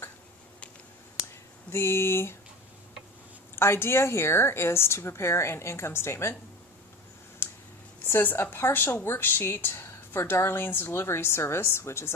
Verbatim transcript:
The idea here is to prepare an income statement. It says a partial worksheet for Darlene's delivery service, which is